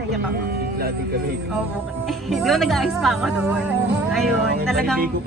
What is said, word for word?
Naiyak ako. Dati kami. Oo. Di ba nag-ayos pa ako doon? Ayun, talagang